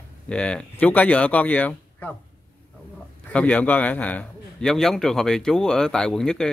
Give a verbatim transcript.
Yeah. Chú có vợ con gì không? Không. Không vợ con hả? Hả? Giống giống trường hợp thì chú ở tại quận nhất